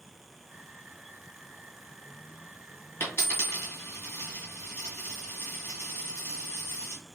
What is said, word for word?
(no speech)